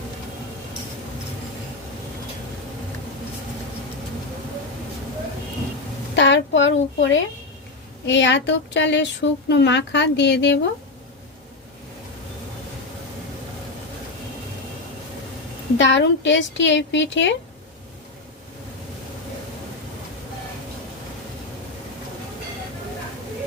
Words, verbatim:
তারপর উপরে এই আতপ চালের শুকনো মাখা দিয়ে দেব। দারুণ টেস্টি এই পিঠে।